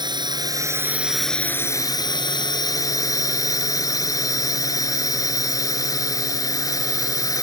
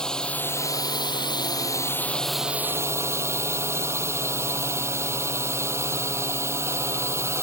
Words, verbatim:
(no speech)